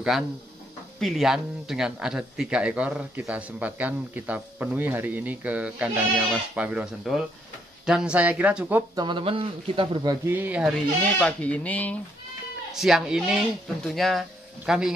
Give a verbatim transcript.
Kan pilihan dengan ada tiga ekor kita sempatkan kita penuhi hari ini ke kandangnya Mas Pawiro Sentul. Dan saya kira cukup teman-teman, kita berbagi hari ini, pagi ini, siang ini tentunya kami